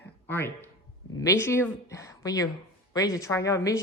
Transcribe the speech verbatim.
Alright, make sure you, when you're ready to try out, make sure